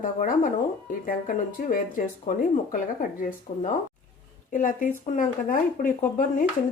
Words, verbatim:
కూడా మనం ఈ టెంక నుంచి వేరు చేసుకొని ముక్కలుగా కట్ చేసుకుందాం. ఇలా తీసుకున్నాం కదా, ఇప్పుడు ఈ కొబ్బరిని చిన్న